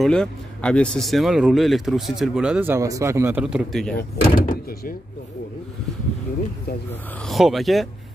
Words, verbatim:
Ruli aviasistema ruli elektroustil bo'ladi, zavodskiy akkumulyatori turibdi ekan. Xo'p aka,